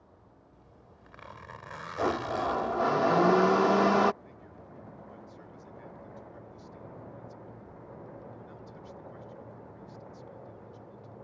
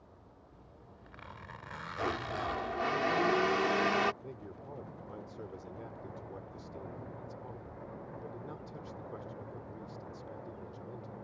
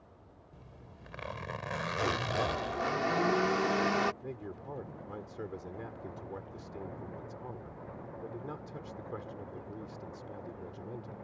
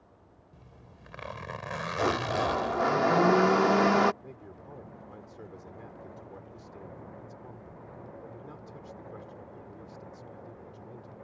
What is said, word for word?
Figure pump might serve as a napkin to wipe the stain from one's pump, but did not touch the question of the greased and spatty regimental.